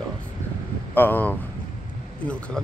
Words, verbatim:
off. Um, you know, cause I